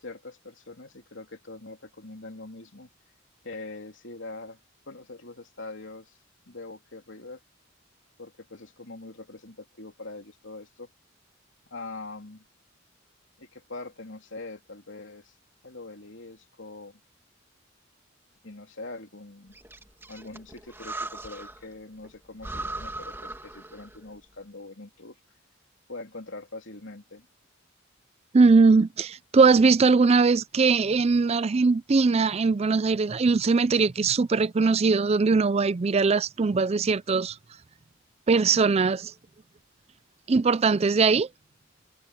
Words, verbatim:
ciertas personas y creo que todos me recomiendan lo mismo, que es ir a conocer los estadios de Boca y River, porque pues es como muy representativo para ellos todo esto. Am, y qué parte, no sé, tal vez el obelisco y no sé, algún algún sitio turístico por ahí que no sé cómo se llama, pero pues que simplemente uno buscando en un tour puede encontrar fácilmente. Mm, ¿Tú has visto alguna vez que en Argentina, en Buenos Aires, hay un cementerio que es súper reconocido donde uno va y mira las tumbas de ciertas personas importantes de ahí?